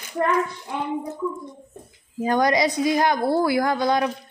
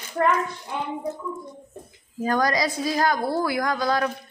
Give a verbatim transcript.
crunch and the cookies. Yeah, what else do you have? Oh, you have a lot of